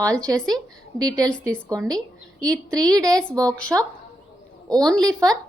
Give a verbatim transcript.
Call చేసి details తీసుకోండి. ఈ three days workshop only for